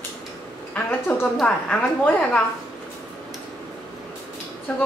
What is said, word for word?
Ăn ít xương cơm thôi, ăn ít muối ha con.